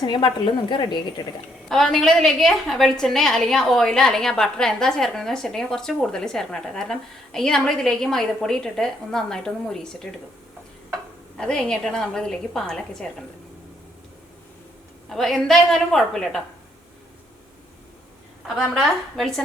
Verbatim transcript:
ചെറിയ ബട്ടറിൽ നിങ്ങൾക്ക് റെഡിയാക്കിയിട്ട് എടുക്കാം. അപ്പോൾ നിങ്ങളിതിലേക്ക് വെളിച്ചെണ്ണ അല്ലെങ്കിൽ ഓയിൽ അല്ലെങ്കിൽ ബട്ടർ എന്താ ചേർക്കണമെന്ന് വെച്ചിട്ടുണ്ടെങ്കിൽ കുറച്ച് കൂടുതൽ ചേർക്കണം കേട്ടോ. കാരണം ഈ നമ്മളിതിലേക്ക് മൈദപ്പൊടി ഇട്ടിട്ട് ഒന്ന് നന്നായിട്ടൊന്ന് മുരിച്ചിട്ട് എടുക്കും. അത് കഴിഞ്ഞിട്ടാണ് നമ്മളിതിലേക്ക് പാലൊക്കെ ചേർക്കേണ്ടത്. അപ്പോൾ എന്തായിരുന്നാലും കുഴപ്പമില്ല കേട്ടോ. അപ്പോൾ നമ്മുടെ വെളിച്ചെണ്ണ